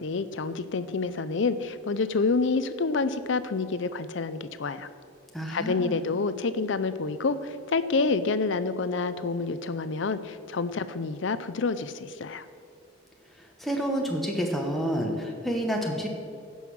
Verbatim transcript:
네, 경직된 팀에서는 먼저 조용히 소통 방식과 분위기를 관찰하는 게 좋아요. 작은 아하. 일에도 책임감을 보이고 짧게 의견을 나누거나 도움을 요청하면 점차 분위기가 부드러워질 수 있어요. 새로운 조직에선 회의나 점심